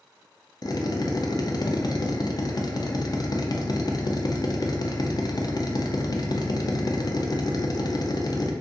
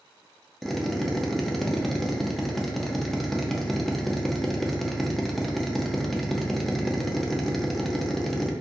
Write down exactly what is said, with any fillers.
(no speech)